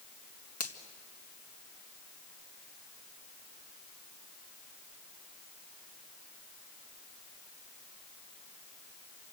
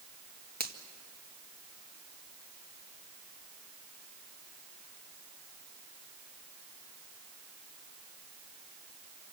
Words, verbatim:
(no speech)